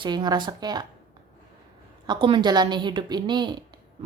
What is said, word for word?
Jadi ngerasa kayak aku menjalani hidup ini